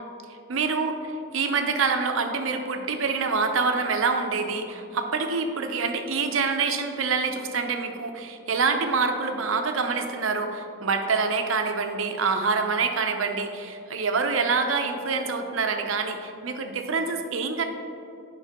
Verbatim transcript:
మీరు ఈ మధ్య కాలంలో అంటే మీరు పుట్టి పెరిగిన వాతావరణం ఎలా ఉండేది? అప్పటికి ఇప్పటికి అంటే ఈ జనరేషన్ పిల్లల్ని చూస్తుంటే మీకు ఎలాంటి మార్పులు బాగా గమనిస్తున్నారు? బట్టలనే కానివ్వండి, ఆహారం అనే కానివ్వండి, ఎవరు ఎలాగా ఇన్‌ఫ్లూయెన్స్ అవుతున్నారని కానీ మీకు డిఫరెన్సెస్ ఏం కన్